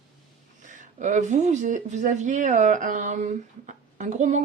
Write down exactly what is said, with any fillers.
Euh, vous, vous aviez euh, un, un gros manque